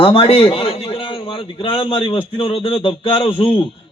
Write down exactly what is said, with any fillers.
આ મારી મારા દીકરાને મારી વસ્તીનો હૃદયનો ધબકારો છું.